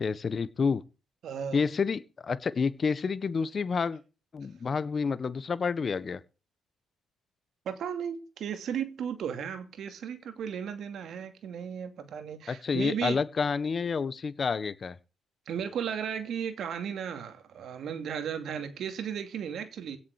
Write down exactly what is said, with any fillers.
Kesari to. हाँ। केसरी, अच्छा ये केसरी की दूसरी भाग, भाग भी मतलब दूसरा पार्ट भी आ गया। पता नहीं, केसरी टू तो है, अब केसरी का कोई लेना देना है कि नहीं है पता नहीं। अच्छा ये मे भी। अलग कहानी है या उसी का आगे का है? मेरे को लग रहा है कि ये कहानी ना, अ, मैंने ध्यान ध्यान केसरी देखी नहीं ना एक्चुअली।